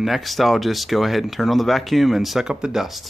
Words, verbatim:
Next, I'll just go ahead and turn on the vacuum and suck up the dust.